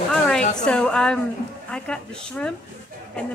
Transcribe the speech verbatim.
All right, so um, I got the shrimp.